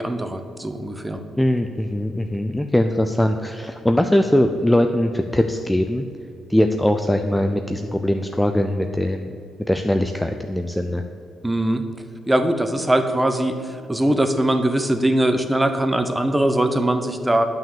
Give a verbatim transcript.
anderer, so ungefähr. Hm, mhm, mhm. Okay, interessant. Und was würdest du Leuten für Tipps geben, die jetzt auch, sage ich mal, mit diesem Problem struggeln, mit dem mit der Schnelligkeit in dem Sinne? Mhm. Ja gut, das ist halt quasi so, dass wenn man gewisse Dinge schneller kann als andere, sollte man sich da